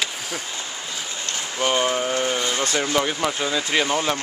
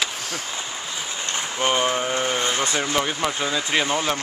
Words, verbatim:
Vad, vad säger du om dagens match? Den är tre noll hemma.